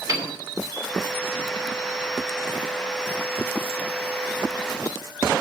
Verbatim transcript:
(no speech)